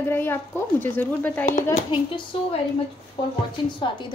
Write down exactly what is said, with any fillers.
लग रहा है आपको, मुझे ज़रूर बताइएगा। Thank you so very much for watching Swati.